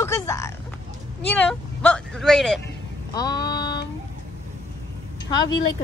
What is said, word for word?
Because, I, you know, well, rate it. Um, probably like a